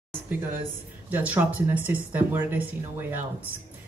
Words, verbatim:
because they're trapped in a system where they see no way out.